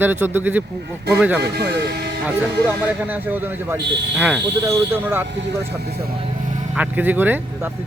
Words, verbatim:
চোদ্দ কেজি কমে যাবে। আচ্ছা, গরু আমার এখানে আসে ওজন হচ্ছে বাড়িতে, হ্যাঁ প্রতিটা গরুতে ওনারা আট কেজি করে ছাড় দিচ্ছে, আমার আট কেজি করে